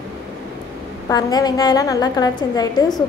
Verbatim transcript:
பாருங்கள் வெங்காயம்லாம் நல்லா கலர் சேஞ்ச் ஆகிட்டு சூப்பர்